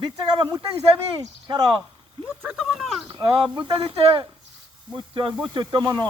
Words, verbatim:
বিচ্চা কামে মুটটা দিছে আমি খের মুচ্ছ তো মনে মুটটা দিচ্ছে মুচ্ছ মুচ্ছ তো মনে